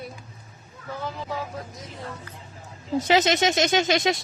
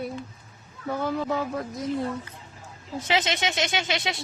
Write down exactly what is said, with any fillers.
Baka mababad din eh. Shush, shush, shush, shush, shush.